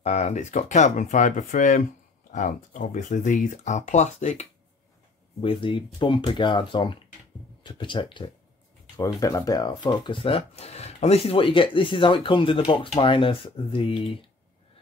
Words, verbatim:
and it's got carbon fibre frame, and obviously these are plastic with the bumper guards on to protect it. So I'm getting a bit out of focus there. And this is what you get. This is how it comes in the box minus the